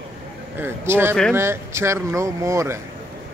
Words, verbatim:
Çerne, Çernomore.